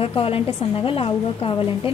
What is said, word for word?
కావాలంటే సన్నగా, లావుగా కావాలంటే